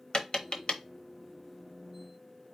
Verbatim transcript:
(no speech)